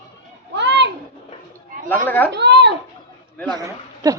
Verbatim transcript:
लागलं का? नाही लागलं ना?